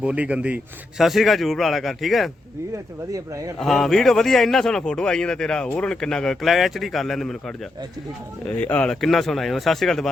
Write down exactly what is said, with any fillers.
ਬੋਲੀ ਗੰਦੀ। ਸਤਿ ਸ਼੍ਰੀ ਅਕਾਲ ਜ਼ਰੂਰ ਭਰਾ ਕਰ, ਠੀਕ ਹੈ ਵੀਡੀਓ ਵਧੀਆ ਬਣਾਏਗਾ। ਹਾਂ ਵੀਡੀਓ ਵਧੀਆ, ਇੰਨਾ ਸੋਹਣਾ ਫੋਟੋ ਆਈ ਜਾਂਦਾ ਤੇਰਾ। ਹੋਰ ਹੁਣ ਕਿੰਨਾ ਐਚ ਡੀ ਕਰ ਲੈਂਦੇ ਮੈਨੂੰ, ਖੜ ਜਾ। ਐਚ ਡੀ ਆ ਕਿੰਨਾ ਸੋਹਣਾ ਆਇਆ। ਸਤਿ ਸ਼੍ਰੀ ਅਕਾਲ।